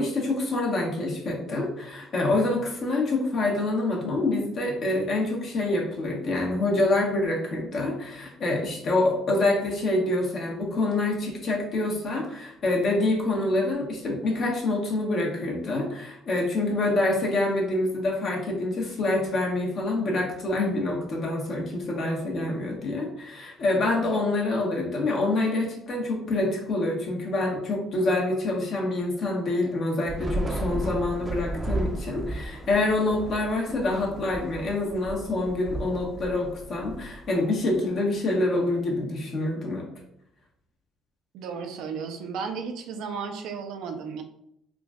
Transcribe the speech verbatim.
İşte çok sonradan keşfettim. Eee, o yüzden o kısımdan çok faydalanamadım ama bizde, eee, en çok şey yapılırdı, yani hocalar bırakırdı. Eee, işte o özellikle şey diyorsa, yani bu konular çıkacak diyorsa, eee, dediği konuların işte birkaç notunu bırakırdı. Eee, çünkü böyle derse gelmediğimizi de fark edince slide vermeyi falan bıraktılar bir noktadan sonra kimse derse gelmiyor diye. Eee, ben de onları alırdım. Ya onlar gerçekten çok pratik oluyor çünkü ben çok düzenli çalışan bir insan değildim. Özellikle çok son zamanı bıraktığım için. Eğer o notlar varsa rahatlardım. Yani en azından son gün o notları okusam hani bir şekilde bir şeyler olur gibi düşünürdüm hep. Doğru söylüyorsun. Ben de hiçbir zaman şey olamadım.